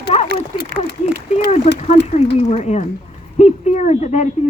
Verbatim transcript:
That was because he feared the country we were in. He feared that if you